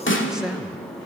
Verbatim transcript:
Salmon